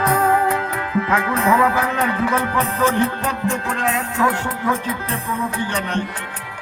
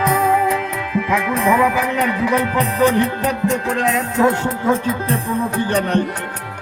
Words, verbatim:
ঠাকুর ভবা বাংলার যুগল পদ্ম হৃদবদ্ধ করে আরাধ্য শুদ্ধ চিত্তে প্রণতি জানাই।